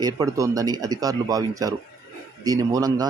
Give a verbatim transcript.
ఏర్పడుతోందని అధికారులు భావించారు. దీని మూలంగా